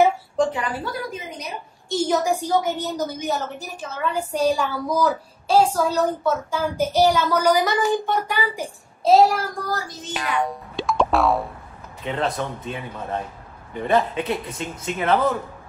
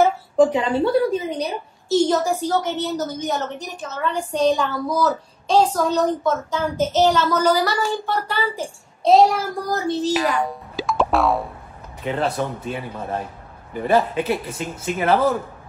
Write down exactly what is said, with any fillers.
porque ahora mismo tú no tienes dinero y yo te sigo queriendo, mi vida. Lo que tienes que valorar es el amor. Eso es lo importante, el amor. Lo demás no es importante. El amor, mi vida. Qué razón tiene Maray. De verdad, es que, que sin, sin el amor